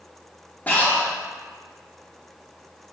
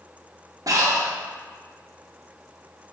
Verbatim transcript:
(no speech)